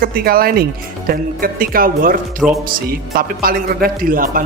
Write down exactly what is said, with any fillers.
ketika lining dan ketika wardrobe sih, tapi paling rendah di delapan